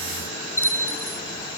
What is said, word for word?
(no speech)